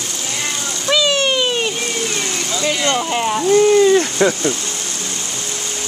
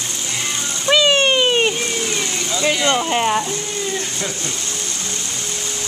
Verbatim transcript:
Whee! Here's a little hat.